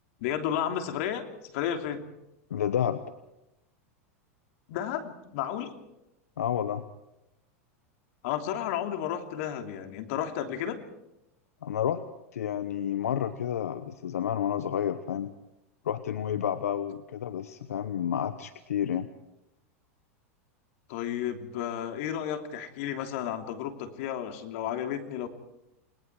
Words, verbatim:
بجد والله عامله سفريه سفريه لفين؟ لدهب. دهب معقول؟ اه والله. انا بصراحه انا عمري ما رحت دهب، يعني انت رحت قبل كده؟ انا رحت يعني مرة كده بس زمان وانا صغير فاهم. رحت نويبع بقى وكده بس فاهم ما قعدتش كتير يعني. طيب آه، ايه رايك تحكي لي مثلا عن تجربتك فيها عشان لو عجبتني، لو